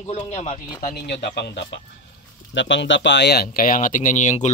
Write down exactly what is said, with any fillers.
Gulong niya makikita ninyo dapang-dapa. Dapang-dapa yan. Kaya nga tingnan niyo yung gulong.